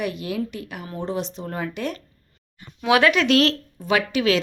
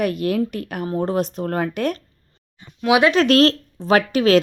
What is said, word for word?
ఏంటి ఆ మూడు వస్తువులు అంటే, మొదటిది వట్టివేరు.